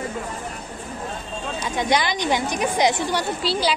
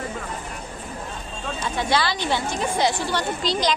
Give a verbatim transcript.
আচ্ছা যা নিবেন ঠিক আছে, শুধুমাত্র পিঙ্ক